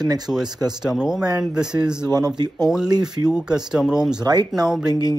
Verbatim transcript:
NextOS custom ROM, and this is one of the only few custom ROMs right now bringing